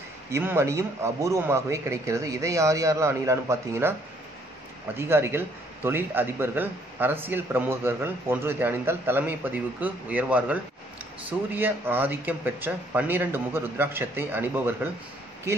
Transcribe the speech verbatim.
இம்மணியும் அபூர்வமாகவே கிடைக்கிறது. இதை யார் யாரெல்லாம் அணியலான்னு பார்த்தீங்கன்னா அதிகாரிகள், தொழில் அதிபர்கள், அரசியல் பிரமுகர்கள் போன்றோர் இதை அணிந்தால் தலைமை பதிவுக்கு உயர்வார்கள். சூரிய ஆதிக்கம் பெற்ற பன்னிரண்டு முக ருத்ராட்சத்தை அணிபவர்கள்